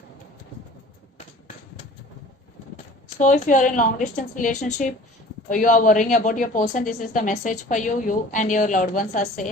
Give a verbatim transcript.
So if you are in long distance relationship, you are worrying about your person, this is the message for you. You and your loved ones are safe.